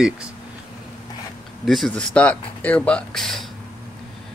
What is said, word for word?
This is the stock airbox.